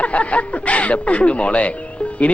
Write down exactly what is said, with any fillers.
എന്റെ പൊന്നു മോളെ